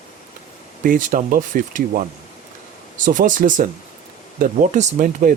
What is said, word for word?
page number fifty-one. So first listen that what is meant by